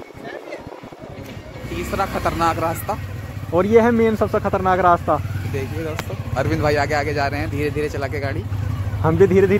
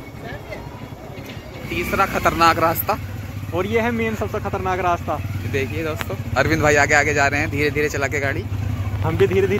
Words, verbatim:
तीसरा खतरनाक रास्ता, और ये है मेन सबसे खतरनाक रास्ता। देखिए दोस्तों, अरविंद भाई आगे आगे जा रहे हैं, धीरे धीरे चला के गाड़ी। हम भी धीरे धीरे